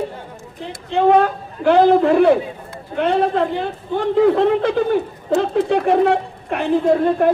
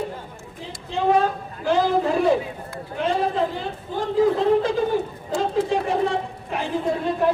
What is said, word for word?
जेव्हा गायला धरले गायला धरले दोन दिवसानंतर तुम्ही रक्तचेक करणार काय नाही धरले काय